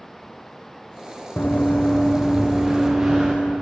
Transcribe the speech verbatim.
(no speech)